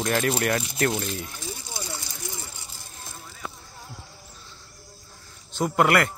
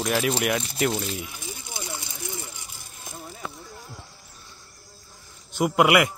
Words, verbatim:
അടിപൊളി അടിപൊളി സൂപ്പർ അല്ലേ?